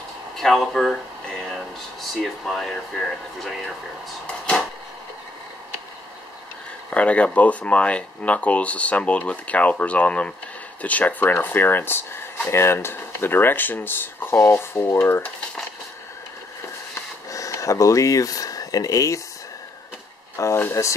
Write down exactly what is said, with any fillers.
caliper and see if my interference, if there's any interference. Alright, I got both of my knuckles assembled with the calipers on them to check for interference, and the directions call for, I believe, an eighth uh, a